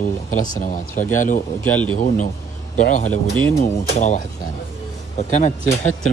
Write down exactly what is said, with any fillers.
ثلاث سنوات، فقالوا قال لي هو انه باعوها الاولين وشرى واحد ثاني، فكانت حتى